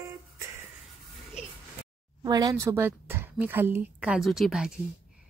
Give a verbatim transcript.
वड्यांसोबत मी खाल्ली काजूची भाजी.